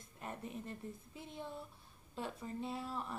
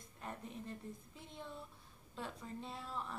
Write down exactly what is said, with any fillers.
at the end of this video. But for now,